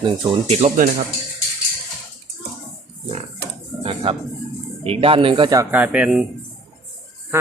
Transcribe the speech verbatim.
หนึ่งศูนย์ติดลบด้วยนะครับนะครับอีกด้านหนึ่งก็จะกลายเป็น